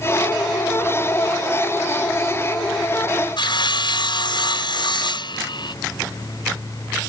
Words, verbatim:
(no speech)